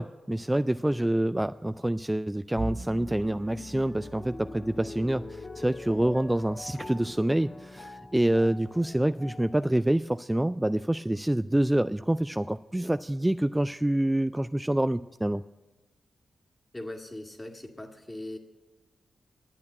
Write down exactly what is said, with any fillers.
mais c'est vrai que des fois, je bah, entre une sieste de quarante-cinq minutes à une heure maximum, parce qu'en fait, après dépasser une heure, c'est vrai que tu re-rentres dans un cycle de sommeil. Et heu, du coup, c'est vrai que vu que je mets pas de réveil forcément, bah, des fois, je fais des siestes de deux heures et du coup, en fait, je suis encore plus fatigué que quand je suis quand je me suis endormi, finalement. Et ouais, c'est c'est vrai que c'est pas très